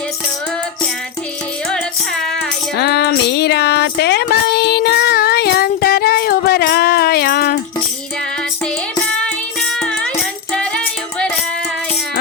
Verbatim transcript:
તો ક્યાંથી ઓળખાય મીરા તે બાઈના અંતર ઉભરાયા મીરા તે